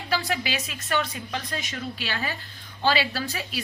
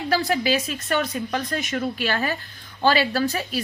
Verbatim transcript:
एकदम से बेसिक से और सिंपल से शुरू किया है और एकदम से